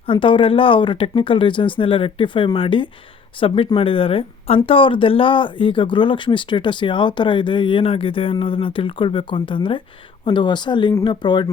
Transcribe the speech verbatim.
ಅಂಥವರೆಲ್ಲ ಅವರ technical ರೀಸನ್ಸ್ನೆಲ್ಲ rectify ಮಾಡಿ submit ಮಾಡಿದ್ದಾರೆ. ಅಂಥವ್ರದ್ದೆಲ್ಲ ಈಗ ಗೃಹಲಕ್ಷ್ಮಿ ಸ್ಟೇಟಸ್ ಯಾವ ಥರ ಇದೆ, ಏನಾಗಿದೆ ಅನ್ನೋದನ್ನು ತಿಳ್ಕೊಳ್ಬೇಕು ಅಂತಂದರೆ ಒಂದು ಹೊಸ ಲಿಂಕ್ನ ಪ್ರೊವೈಡ್